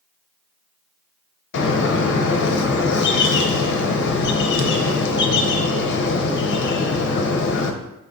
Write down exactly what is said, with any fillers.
(no speech)